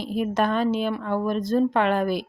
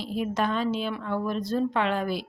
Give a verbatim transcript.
हे दहा नियम आवर्जून पाळावे.